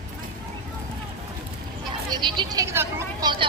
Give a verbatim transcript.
You need to take the group photo.